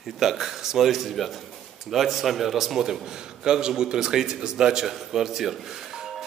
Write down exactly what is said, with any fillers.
Итак, смотрите, ребят, давайте с вами рассмотрим, как же будет происходить сдача квартир.